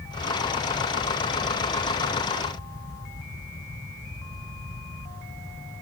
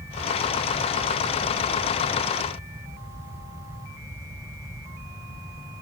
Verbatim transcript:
(no speech)